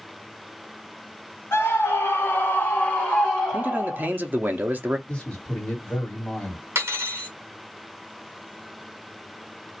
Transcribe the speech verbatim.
Painted on the panes of the window is the... This was putting it very mild.